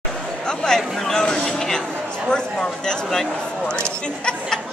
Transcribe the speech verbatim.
I'll buy it for a dollar and a half. It's worth more, but that's what I can afford.